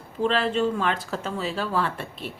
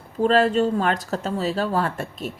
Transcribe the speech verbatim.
पूरा जो मार्च ख़त्म होएगा वहाँ तक की।